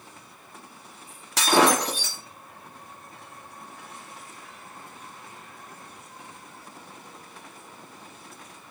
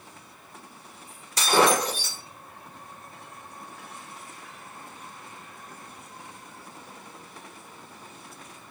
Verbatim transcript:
(no speech)